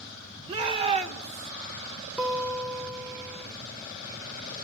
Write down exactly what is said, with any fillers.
Lance!